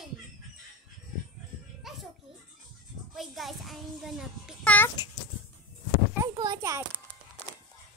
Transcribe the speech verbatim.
That's okay. Wait guys, I'm gonna pick that. Let's go outside.